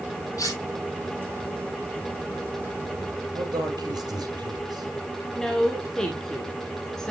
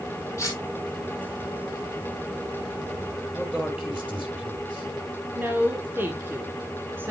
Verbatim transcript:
What dog keeps these? No, thank you.